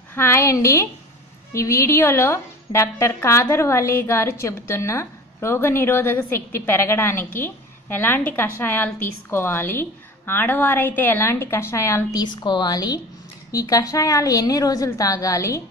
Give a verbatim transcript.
hi అండి, ఈ వీడియోలో డాక్టర్ ఖాదర్ వలీ గారు చెబుతున్న రోగనిరోధక శక్తి పెరగడానికి ఎలాంటి కషాయాలు తీసుకోవాలి, ఆడవారైతే ఎలాంటి కషాయాలు తీసుకోవాలి, ఈ కషాయాలు ఎన్ని రోజులు తాగాలి,